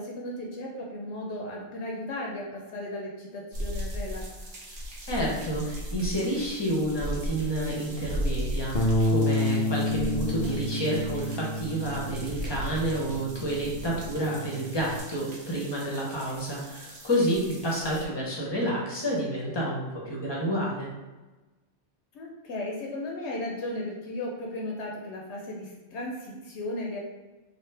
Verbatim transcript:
Secondo te c'è proprio un modo a- per aiutarli a passare dall'eccitazione al relax? Certo, inserisci una routine intermedia, come qualche minuto di ricerca olfattiva per il cane o toelettatura per il gatto prima della pausa, così il passaggio verso il relax diventa un po' più graduale. Ok, secondo me hai ragione perché io ho proprio notato che la fase di s- transizione